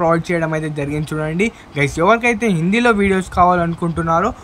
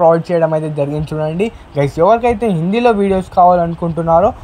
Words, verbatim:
Provide చేయడం అయితే జరిగింది. చూడండి గైస్, ఎవరికైతే హిందీలో వీడియోస్ కావాలనుకుంటున్నారో